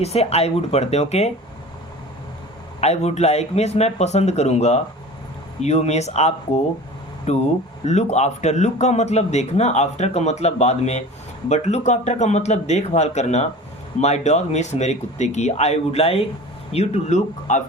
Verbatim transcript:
इसे I would पढ़ते हैं। Okay, I would like means मैं पसंद करूँगा, यू मीन्स आपको, टू लुक आफ्टर, लुक का मतलब देखना, आफ्टर का मतलब बाद में, बट लुक आफ्टर का मतलब देखभाल करना। माई डॉग मीन्स मेरे कुत्ते की, I would like you to look after